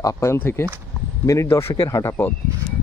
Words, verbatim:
আপ্যায়ন থেকে মিনিট দশেকের হাঁটা পথ।